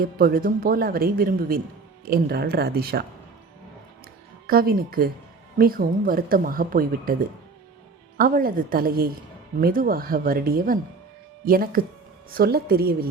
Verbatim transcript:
எப்பொழுதும் போல் அவரை விரும்புவேன் என்றாள் ராதிஷா. கவினுக்கு மிகவும் வருத்தமாக போய்விட்டது. அவளது தலையை மெதுவாக வருடியவன், எனக்கு சொல்லத் தெரியவில்லை.